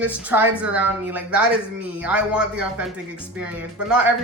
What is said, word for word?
this tribes around me. Like, that is me. I want the authentic experience, but not everyone